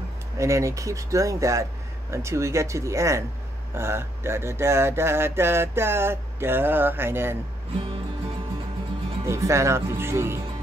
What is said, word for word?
And then it keeps doing that until we get to the end. Uh, da da da da da da da, and then they fan out the G.